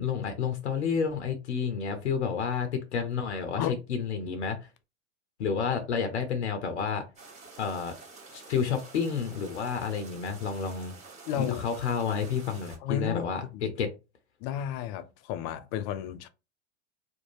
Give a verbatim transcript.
ลงไอลงสตอรี่ลงไอจีอย่างเงี้ยฟีลแบบว่าติดแกรมหน่อยแบบว่าเช็คอินอะไรอย่างงี้ไหมหรือว่าเราอยากได้เป็นแนวแบบว่าเอ่อฟิลช้อปปิ้งหรือว่าอะไรอย่างงี้ไหมลองลองเราลองคร่าวๆมาให้พี่ฟังหน่อยพี่ไม่ได้ไม่แบบว่าเก็ตเก็ตได้ครับผมอะเป็นคน